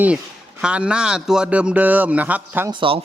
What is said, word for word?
ฮาน่าตัวเดิมๆนะครับทั้งสอง